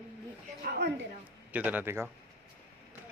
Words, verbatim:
कितना दिखा?